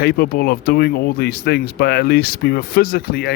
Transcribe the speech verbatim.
capable of doing all these things, but at least we were physically